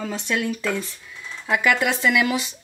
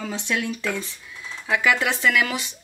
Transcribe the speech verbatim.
Vamos a hacerla intensa. Acá atrás tenemos